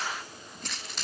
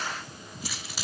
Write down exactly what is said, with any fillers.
(no speech)